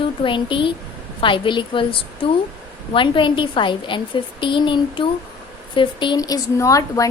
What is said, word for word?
into twenty-five will equals to one hundred twenty-five, and fifteen into fifteen is not one